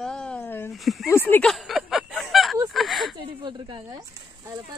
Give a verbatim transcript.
பூசணிக்காய் பூசணிக்காய் செடி போட்டிருக்காங்க. அதில்